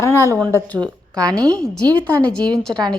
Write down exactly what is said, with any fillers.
కారణాలు ఉండొచ్చు, కానీ జీవితాన్ని జీవించడానికి